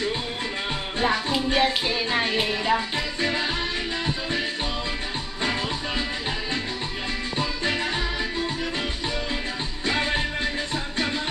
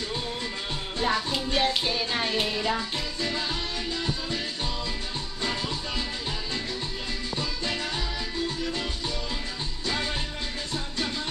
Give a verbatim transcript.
La cumbia cenaguera.